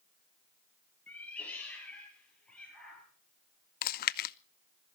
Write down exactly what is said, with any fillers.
(no speech)